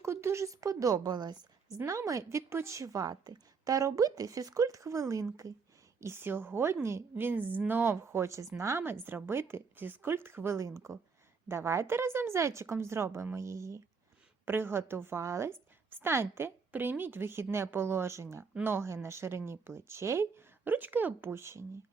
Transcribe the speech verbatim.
дуже сподобалось з нами відпочивати та робити фізкульт-хвилинки. І сьогодні він знов хоче з нами зробити фізкульт-хвилинку. Давайте разом з зайчиком зробимо її. Приготувались? Встаньте, прийміть вихідне положення, ноги на ширині плечей, ручки опущені.